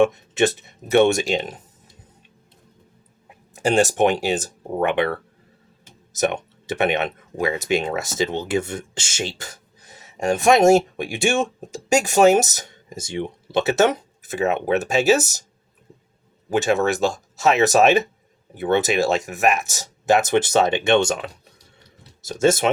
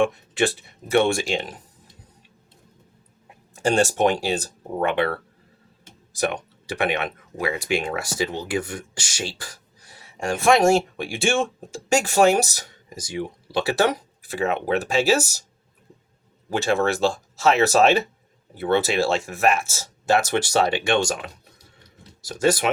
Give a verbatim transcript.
just goes in. And this point is rubber. So, depending on where it's being rested, will give shape. And then finally, what you do with the big flames is you look at them, figure out where the peg is, whichever is the higher side, you rotate it like that. That's which side it goes on. So this one